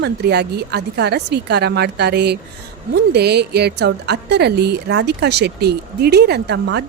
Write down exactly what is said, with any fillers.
ಮಂತ್ರಿಯಾಗಿ ಅಧಿಕಾರ ಸ್ವೀಕಾರ ಮಾಡ್ತಾರೆ. ಮುಂದೆ ಎರಡ್ ಸಾವಿರದ ಹತ್ತರಲ್ಲಿ ರಾಧಿಕಾ ಶೆಟ್ಟಿ ದಿಢೀರ್ ಅಂತ ಮಾಧ್ಯಮ